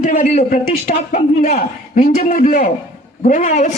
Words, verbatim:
మంత్రివర్యులు ప్రతిష్టాత్మకంగా వింజమూరులో గృహ